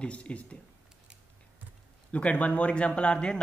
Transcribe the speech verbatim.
this is there. Look at one more example are there.